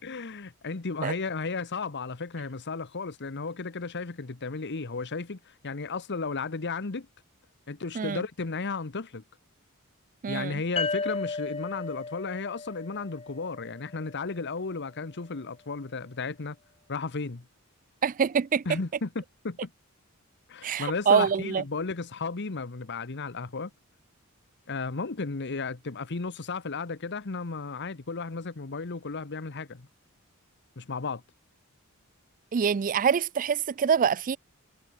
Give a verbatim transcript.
انت ما هي ما هي صعبه على فكره، هي مش سهله خالص، لان هو كده كده شايفك انت بتعملي ايه، هو شايفك يعني اصلا لو العاده دي عندك انت مش امم. هتقدري تمنعيها عن طفلك. يعني امم. هي الفكره مش ادمان عند الاطفال، لا هي اصلا ادمان عند الكبار، يعني احنا نتعالج الاول وبعد كده نشوف الاطفال بتاع... بتاعتنا رايحه فين. ما انا لسه اه بحكي لك، والله. بقول لك اصحابي ما بنبقى قاعدين على القهوه، آه ممكن يعني تبقى في نص ساعه في القعده كده احنا ما عادي كل واحد ماسك موبايله وكل واحد بيعمل حاجه، مش مع بعض. يعني عارف تحس كده بقى فيه